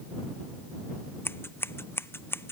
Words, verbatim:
(no speech)